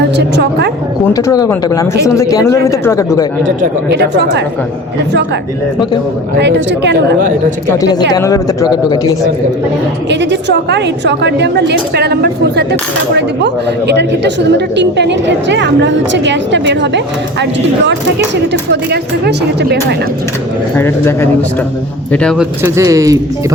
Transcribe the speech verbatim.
হচ্ছে ট্রকার। কোনটা ট্রকার কোনটা বলে? আমি শুনছিলাম যে ক্যানুলার ভিতরে ট্রকার ঢুকায়। এটা ট্রকার, এটা ট্রকার, এটা ট্রকার। ওকে, আর এটা হচ্ছে ক্যানুলা। এটা হচ্ছে ঠিক আছে, ক্যানুলার ভিতরে ট্রকার ঢুকায়। ঠিক আছে, এই যে যে ট্রকার, এই ট্রকার দিয়ে আমরা লেফট প্যারালাম্বার ফুলকাতে ফুটা করে দেব। এটার ক্ষেত্রে শুধুমাত্র টিম্প্যানির ক্ষেত্রে আমরা হচ্ছে গ্যাসটা বের হবে, আর যদি ব্রড থাকে সেক্ষেত্রে ফ্লোতে গ্যাস থাকবে, সেক্ষেত্রে বের হয় না। এটা দেখা দিই বুঝটা। এটা হচ্ছে যে